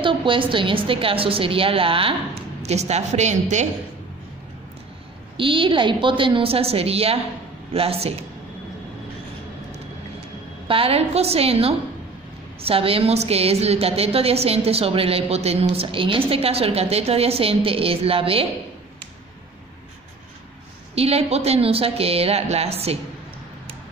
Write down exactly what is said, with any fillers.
El opuesto en este caso sería la A, que está frente, y la hipotenusa sería la C. Para el coseno, sabemos que es el cateto adyacente sobre la hipotenusa. En este caso, el cateto adyacente es la B y la hipotenusa, que era la C.